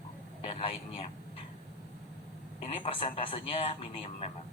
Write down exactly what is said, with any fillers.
dan lainnya. Ini persentasenya minim memang.